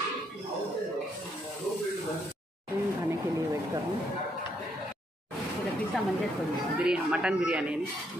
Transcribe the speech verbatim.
खाने के लिए वेट कर रहा हूँ। पिज़्ज़ा मंदिर को बिरयानी मटन बिरयानी